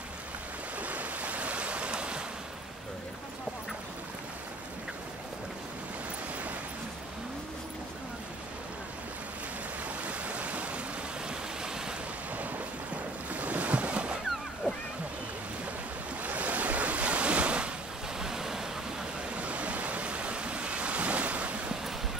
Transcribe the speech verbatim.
(no speech)